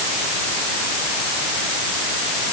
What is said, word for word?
(no speech)